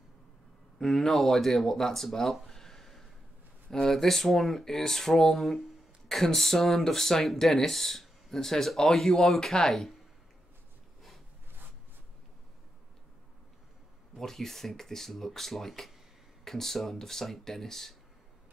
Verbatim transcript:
No idea what that's about. Uh, this one is from Concerned of Saint Denis. It says, "Are you okay?" What do you think this looks like, Concerned of Saint Denis?